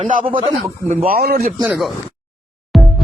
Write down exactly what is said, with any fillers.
అంటే అవ్వకపోతే బావలు కూడా చెప్తున్నాను.